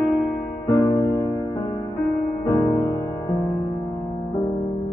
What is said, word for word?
(no speech)